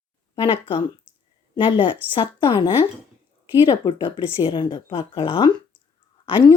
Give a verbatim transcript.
வணக்கம். நல்ல சத்தான கீரை புட்டு அப்படி செய்கிறேன்னு பார்க்கலாம். அஞ்சு